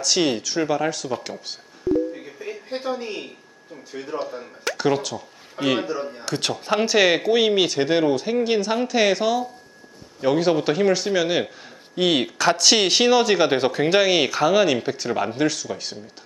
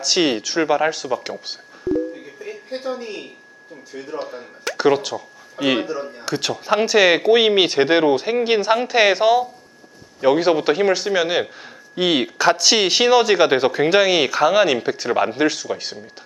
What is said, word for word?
같이 출발할 수밖에 없어요. 이게 회전이 좀 덜 들어갔다는 말이죠? 그렇죠. 이, 그쵸. 상체에 꼬임이 제대로 생긴 상태에서 여기서부터 힘을 쓰면은 이 같이 시너지가 돼서 굉장히 강한 임팩트를 만들 수가 있습니다.